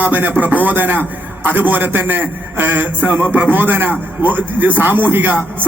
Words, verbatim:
പ്രബോധന അതുപോലെ തന്നെ പ്രബോധന സാമൂഹിക